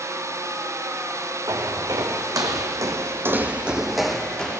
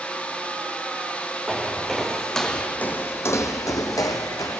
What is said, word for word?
(no speech)